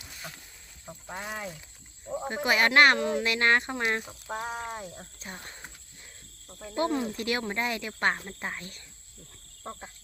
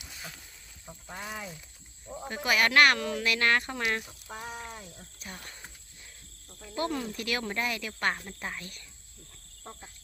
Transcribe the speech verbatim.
ต่อไปคือก่อยเอาน้ำในนาเข้ามาต่อไปจ้ะปุ้มทีเดียวไม่ได้เดี๋ยวป่ามันตาย